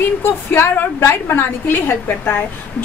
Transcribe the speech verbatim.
Skin को fair और bright बनाने के लिए हेल्प करता है।